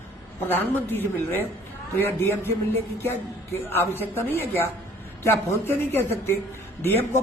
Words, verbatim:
प्रधानमंत्री से मिल रहे हैं तो यह डीएम से मिलने की क्या आवश्यकता नहीं है? क्या क्या फोन से नहीं कह सकते? डीएम को